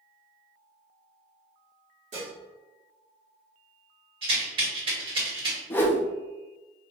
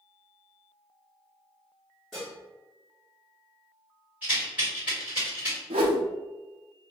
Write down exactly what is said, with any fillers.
(no speech)